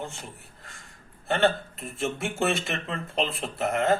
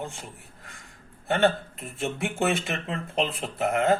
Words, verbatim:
False होगी, है ना। तो जब भी कोई स्टेटमेंट फॉल्स होता है